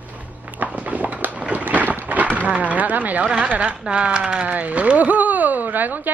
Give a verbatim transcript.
Đó, đó, mày đổ ra hết rồi đó. Rồi, uh, rồi con trai